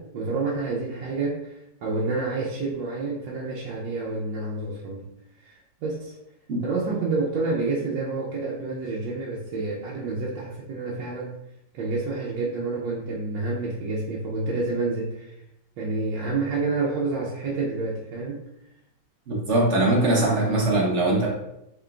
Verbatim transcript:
وطالما أنا هذه الحاجة أو إن أنا عايز شيء معين فأنا ماشي عليه أو إن أنا عاوز أوصله. بس أنا أصلا كنت مقتنع بجسمي زي ما هو كده قبل ما أنزل الجيم، بس بعد ما نزلت حسيت إن أنا فعلا كان جسمي وحش جدا وأنا كنت مهمل في جسمي، فكنت لازم أنزل. يعني أهم حاجة إن أنا بحافظ على صحتي دلوقتي، فاهم؟ بالظبط، انا ممكن اساعدك مثلا لو انت